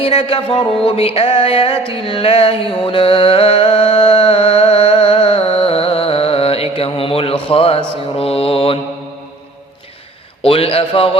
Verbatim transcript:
الذين كفروا بآيات الله أولئك هم الخاسرون. قل أفغير